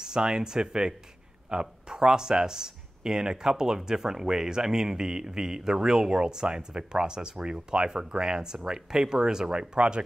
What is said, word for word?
scientific uh, process in a couple of different ways. I mean the, the, the real world scientific process where you apply for grants and write papers or write project